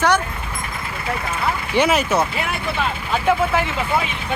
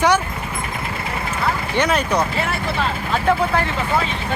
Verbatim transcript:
sir ಏನಾಯ್ತು ಏನಾಯ್ತು ಅಡ್ಡ ಬರ್ತಾ ಇದೀವಿ